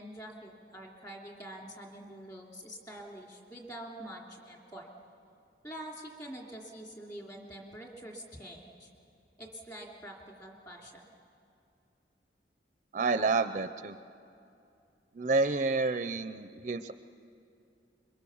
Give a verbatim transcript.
graphic or cardigans suddenly looks stylish without much effort. Plus, you can adjust easily when temperatures change. It's like practical fashion. I love that too. Layering gives